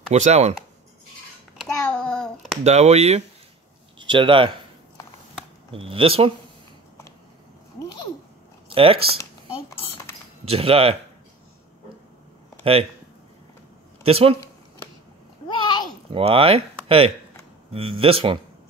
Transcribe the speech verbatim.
What's that one? W. W? Jedediah. This one? X? X. Jedediah. Hey. This one? Y. Y? Hey. This one.